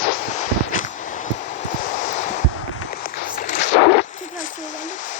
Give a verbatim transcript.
Tekrar söyledik.